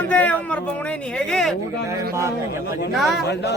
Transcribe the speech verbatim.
ਮਰਵਾਉਣੇ ਨਹੀਂ ਹੈਗੇ ਨਾ।